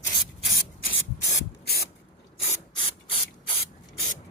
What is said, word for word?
(no speech)